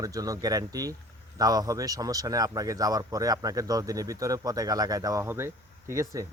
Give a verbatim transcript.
এর জন্য গ্যারান্টি দেওয়া হবে, সমস্যা নেই। আপনাকে যাওয়ার পরে আপনাকে দশ দিনের ভিতরে পতাকা লাগায় দেওয়া হবে, ঠিক আছে।